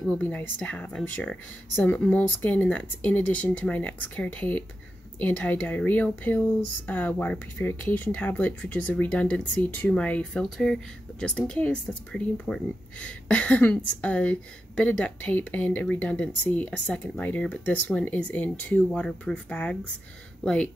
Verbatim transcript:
will be nice to have, I'm sure. Some Moleskin, and that's in addition to my Nextcare tape, anti-diarrheal pills, uh, water purification tablets, which is a redundancy to my filter, but just in case, that's pretty important. It's a bit of duct tape and a redundancy, a second lighter, but this one is in two waterproof bags, like